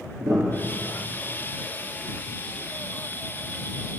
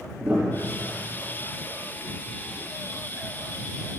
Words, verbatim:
(no speech)